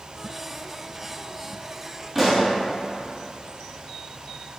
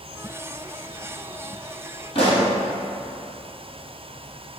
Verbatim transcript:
(no speech)